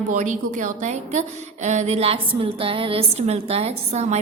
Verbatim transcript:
body को क्या होता है, एक रिलैक्स मिलता है, रेस्ट मिलता है, जिससे हमारी